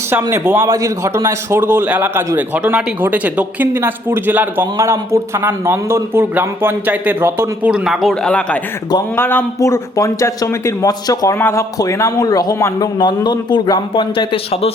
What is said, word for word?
সামনে বোমাবাজির ঘটনায় শোরগোল এলাকা জুড়ে। ঘটনাটি ঘটেছে দক্ষিণ দিনাজপুর জেলার গঙ্গারামপুর থানার নন্দনপুর গ্রাম পঞ্চায়েতের রতনপুর নাগর এলাকায়। গঙ্গারামপুর পঞ্চায়েত সমিতির মৎস্য কর্মাধ্যক্ষ এনামুল রহমান এবং নন্দনপুর গ্রাম পঞ্চায়েতের সদস্য